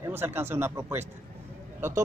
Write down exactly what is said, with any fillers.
Hemos alcanzado una propuesta. Lo